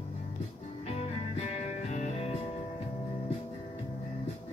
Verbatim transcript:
(no speech)